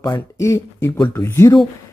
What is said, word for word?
point A equal to zero